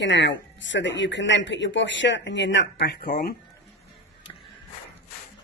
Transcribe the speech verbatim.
out so that you can then put your washer and your nut back on.